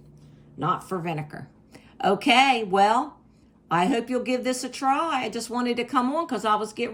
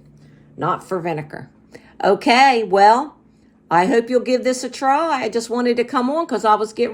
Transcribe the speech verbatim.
not for vinegar. Okay, well, I hope you'll give this a try. I just wanted to come on because I was getting